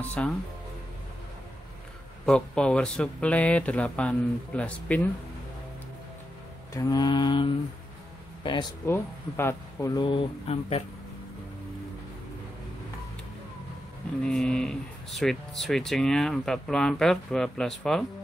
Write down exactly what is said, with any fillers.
pasang box power supply delapan belas pin dengan P S U empat puluh ampere. Ini switch switchingnya empat puluh ampere dua belas volt.